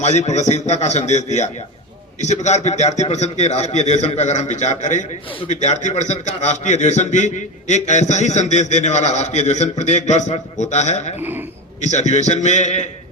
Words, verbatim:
सामाजिक प्रगतिशीलता का संदेश दिया। इसी प्रकार विद्यार्थी परिषद के राष्ट्रीय अधिवेशन पर अगर हम विचार करें तो विद्यार्थी परिषद का राष्ट्रीय अधिवेशन भी एक ऐसा ही संदेश देने वाला राष्ट्रीय अधिवेशन प्रत्येक वर्ष होता है। इस अधिवेशन में